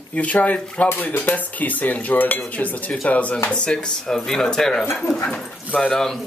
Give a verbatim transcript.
You've tried probably the best Chiesi in Georgia, which is the two thousand six uh, Vino Terra. But um,